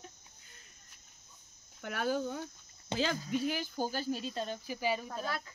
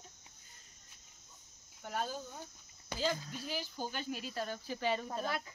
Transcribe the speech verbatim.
पलक हो भैया विशेष फोकस मेरी तरफ से पैरों की तरफ।